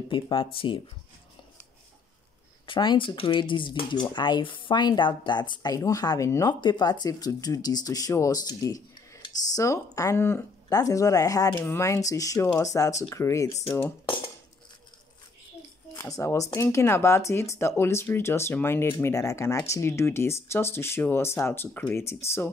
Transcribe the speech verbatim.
paper tape. Trying to create this video, I find out that I don't have enough paper tape to do this to show us today. So, and that is what I had in mind to show us how to create. So, as I was thinking about it, the Holy Spirit just reminded me that I can actually do this just to show us how to create it. So,